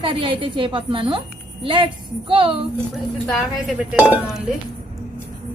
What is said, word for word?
Curry అయితే చేయబోతున్నాను. Let's go. ఇప్పుడు దాకా అయితే పెట్టేస్తున్నాం అండి.